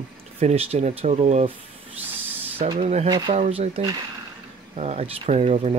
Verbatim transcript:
finished in a total of seven and a half hours, I think. Uh, I just printed it overnight.